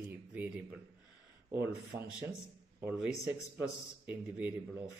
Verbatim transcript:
the variable. All functions always express in the variable of